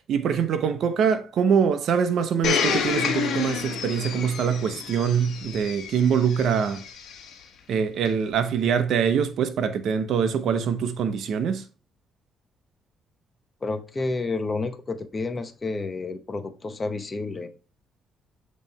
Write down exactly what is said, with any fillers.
Y por ejemplo, con Coca, ¿cómo sabes más o menos tú que tienes un poquito más de experiencia, cómo está la cuestión de qué involucra eh, el afiliarte a ellos, pues para que te den todo eso, cuáles son tus condiciones? Creo que lo único que te piden es que el producto sea visible.